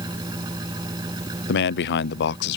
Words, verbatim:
The man behind the box is